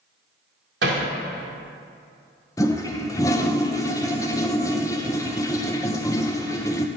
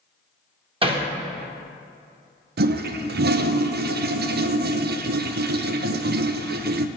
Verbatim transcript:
(no speech)